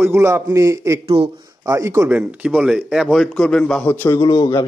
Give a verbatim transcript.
ওইগুলো আপনি একটু ই করবেন, কি বলে অ্যাভয়েড করবেন, বা হচ্ছে ওইগুলো